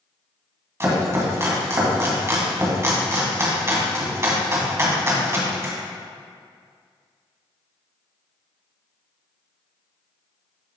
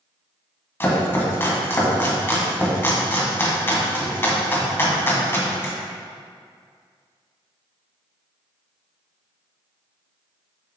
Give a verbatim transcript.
(no speech)